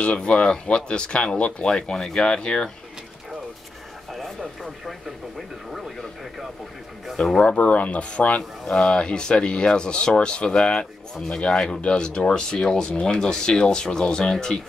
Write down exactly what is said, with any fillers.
Of uh, what this kind of looked like when it got here. The rubber on the front, uh, he said he has a source for that from the guy who does door seals and window seals for those antique